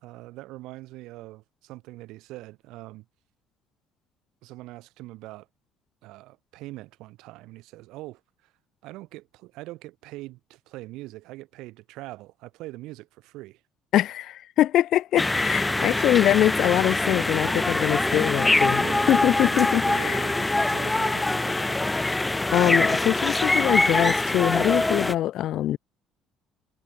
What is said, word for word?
uh, that reminds me of something that he said. Um, someone asked him about uh, payment one time, and he says, "Oh, I don't get I don't get paid to play music. I get paid to travel. I play the music for free." Actually, that makes a lot of sense, and I think I'm gonna steal that too. Um, so just talking about jazz too, how do you feel about um